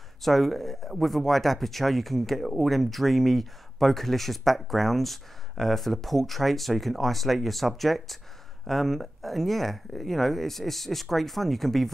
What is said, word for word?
So with a wide aperture, you can get all them dreamy bokeh-licious backgrounds uh, for the portrait, so you can isolate your subject. Um, and yeah, you know, it's, it's, it's great fun. You can be